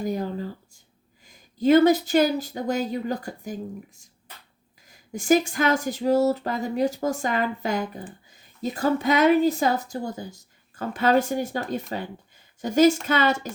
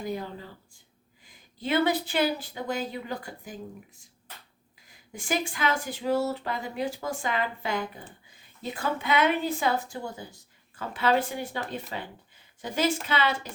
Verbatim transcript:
or not. You must change the way you look at things. The sixth house is ruled by the mutable sign Virgo. You're comparing yourself to others. Comparison is not your friend. So this card is